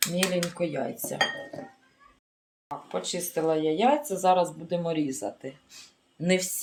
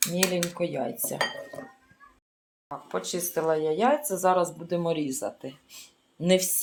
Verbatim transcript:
міленько яйця. Так, почистила я яйця, зараз будемо різати. Не всі.